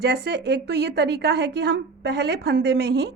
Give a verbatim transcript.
जैसे एक तो ये तरीका है कि हम पहले फंदे में ही